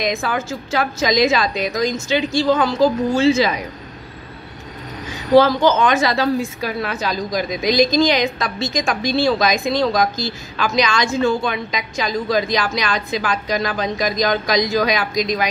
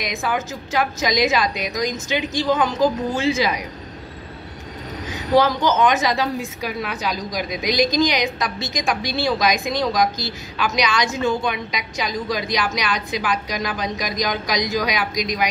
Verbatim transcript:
ऐसा और चुपचाप चले जाते हैं, तो इंस्टेड कि वो हमको भूल जाए वो हमको और ज़्यादा मिस करना चालू कर देते हैं। लेकिन ये तब भी के तब भी नहीं होगा। ऐसे नहीं होगा कि आपने आज नो कांटेक्ट चालू कर दिया, आपने आज से बात करना बंद कर दिया और कल जो है आपके डिवाइन